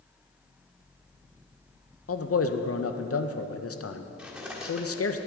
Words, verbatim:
All the boys were grown up and done for by this time, so it is scarcely